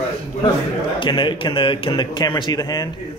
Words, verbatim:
Perfect. Can the can the can the camera see the hand?